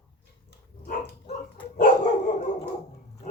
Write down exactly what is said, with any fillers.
(no speech)